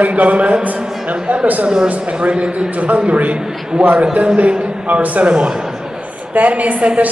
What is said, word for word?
government and ambassadors accredited to Hungary who are attending our ceremony. Természetesen